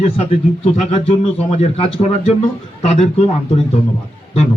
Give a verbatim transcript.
সাথে যুক্ত থাকার জন্য, সমাজের কাজ করার জন্য তাদেরকেও আন্তরিক ধন্যবাদ। ধন্যবাদ।